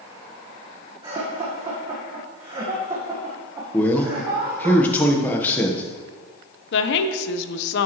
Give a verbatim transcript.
Well, here's twenty-five cents. The Hankses was some